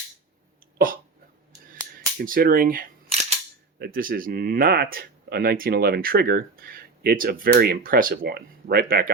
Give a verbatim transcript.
Oh, considering that this is not a nineteen eleven trigger, it's a very impressive one. Right back